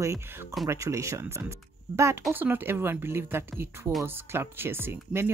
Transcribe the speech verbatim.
Congratulations. But also not everyone believed that it was clout chasing. Many